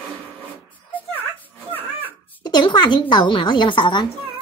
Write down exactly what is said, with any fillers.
Cái tiếng khoan trên đầu mà có gì đâu mà sợ con.